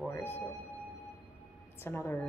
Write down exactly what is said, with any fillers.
So it's another